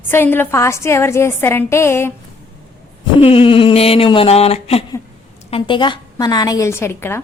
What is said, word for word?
So ఇందులో ఫాస్ట్గా ఎవరు చేస్తారంటే నేను మా నాన్న. అంతేగా, మా నాన్న గెలిచాడు ఇక్కడ.